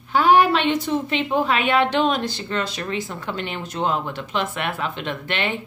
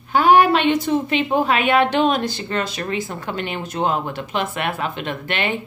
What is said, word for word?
Hi, my YouTube people. How y'all doing? It's your girl, Sharice. I'm coming in with you all with a plus size outfit of the day.